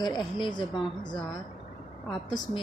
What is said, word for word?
अगर अहले ज़बां हज़ार आपस में